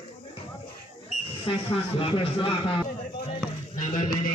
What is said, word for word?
Number